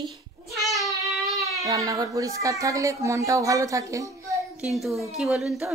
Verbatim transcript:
রান্নাঘর পরিষ্কার থাকলে মনটাও ভালো থাকে, কিন্তু কি বলুন তো